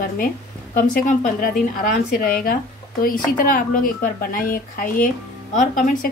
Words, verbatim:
घर में कम से कम पंद्रह दिन आराम से रहेगा। तो इसी तरह आप लोग एक बार बनाइए, खाइए और कमेंट सेक्शन